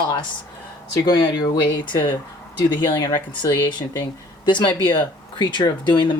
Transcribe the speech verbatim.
loss, so you're going out of your way to do the healing and reconciliation thing. This might be a creature of doing the